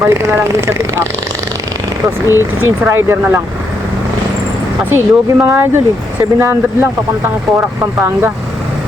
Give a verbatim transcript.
balik ko na lang din sa pick up. Tapos i-change rider na lang. Kasi lugi mga idol eh. seven hundred lang papuntang Porac, Pampanga.